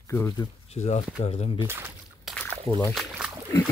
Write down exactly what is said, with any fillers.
gördüm, size aktardığım bir olay.